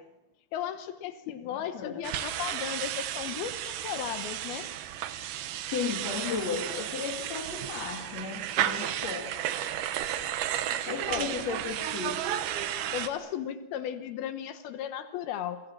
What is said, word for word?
Eu acho que esse voice eu vi a propaganda, essas são duas temporadas, né? Sim, são duas. Eu queria que fosse fácil, né? Eu gosto muito também de draminha sobrenatural.